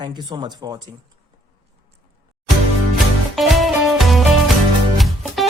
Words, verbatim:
Thank you so much for watching.